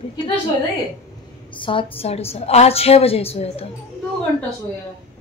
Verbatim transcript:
कितना सोया था ये? सात साढ़े सात आज छह बजे सोया था। दो घंटा सोया है।